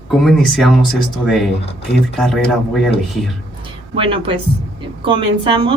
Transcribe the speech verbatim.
¿Cómo iniciamos esto de qué carrera voy a elegir? Bueno, pues comenzamos